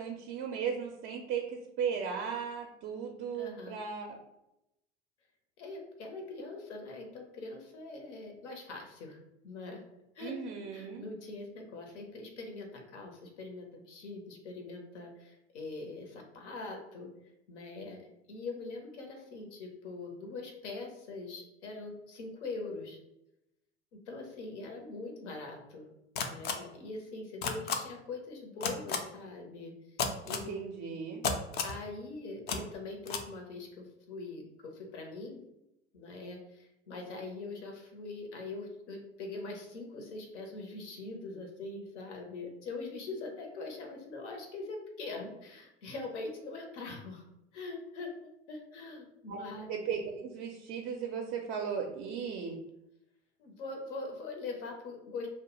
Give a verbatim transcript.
Cantinho mesmo, sem ter que esperar tudo Aham. pra É, porque ela é criança, né, então criança é mais fácil, né. Não Uhum. tinha esse negócio, aí experimenta calça, experimenta vestido, experimenta, eh, sapato, né. E eu me lembro que era assim, tipo, duas peças eram cinco euros. Então, assim, era muito barato, né. E assim, você via que tinha coisas boas, sabe. E Entendi. aí e também teve uma vez que eu fui que eu fui pra mim, né, mas aí eu já fui aí eu eu peguei umas cinco ou seis peças, uns vestidos, assim, sabe. Tinha uns vestidos até que eu achava assim: "Não, acho que esse é pequeno", realmente não entravam. Mas Ma você pegou uns vestidos e você falou: "Ih" Vou vou vou levar para o gos